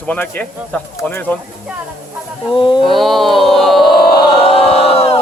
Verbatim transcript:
두 번 할게. 자, 원우의 손. 오.